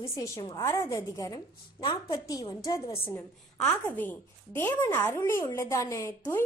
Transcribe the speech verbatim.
விசேஷம் ஆறாவது அதிகாரம் நாற்பத்தி ஒன்றாவது வசனம். ஆகவே தேவன் அருளி உள்ளதான தூய்